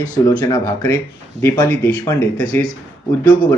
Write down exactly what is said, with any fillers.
सुलोचना भाकरे, दीपाली देशपांडे तसेच उद्योग